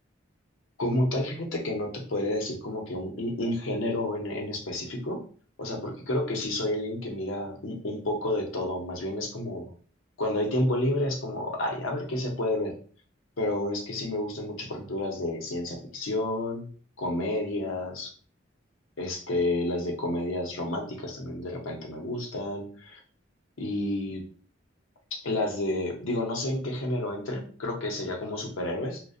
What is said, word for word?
Como tal, fíjate que no te podría decir como que un un un género en en específico, o sea, porque creo que sí soy alguien que mira un un poco de todo, más bien es como cuando hay tiempo libre es como: "Ay, a ver qué se puede ver", pero es que sí me gustan mucho, por ejemplo, las de ciencia ficción, comedias, este, las de comedias románticas también de repente me gustan, y las de digo, no sé en qué género entre, creo que sería como superhéroes,